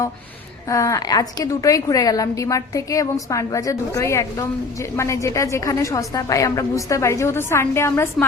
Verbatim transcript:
আজকে দুটোই ঘুরে গেলাম, ডিমার্ট থেকে এবং স্মার্ট বাজার দুটোই একদম মানে যেটা যেখানে সস্তা পাই আমরা বুঝতে পারি। যেহেতু সানডে আমরা